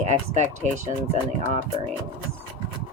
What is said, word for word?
expectations and the offerings.